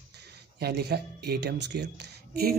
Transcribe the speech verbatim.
यहाँ लिखा है एट एम स्क्वायर। एक